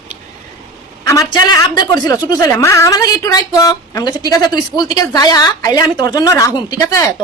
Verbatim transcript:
আমার ছেলে আবদার করেছিল ছোট ছেলে, মা আমার লাগে একটু রাখবো। আমি বলছি ঠিক আছে, তুই স্কুল থেকে যায়া আইলে আমি তোর জন্য রাহুম, ঠিক আছে।